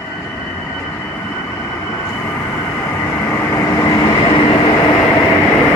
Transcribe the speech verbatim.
(no speech)